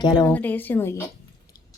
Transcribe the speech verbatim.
taste നോക്കി